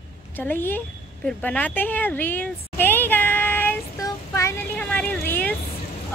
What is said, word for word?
चलिए फिर बनाते हैं रील्स। हे गाइस, तो फाइनली हमारी रील्स